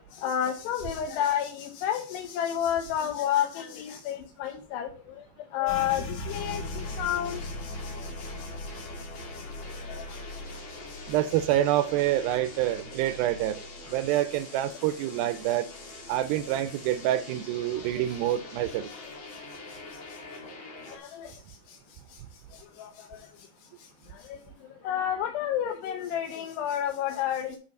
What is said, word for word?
Uh, so vivid, I felt like I was uh, walking these streets myself. Uh, this place, this sounds. That's the sign of a writer, great writer. When they can transport you like that. I've been trying to get back into reading more myself. Uh, what have you been reading or what are